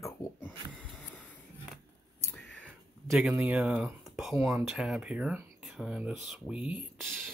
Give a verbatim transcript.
Cool. Digging the, uh, the pull-on tab here. Kind of sweet.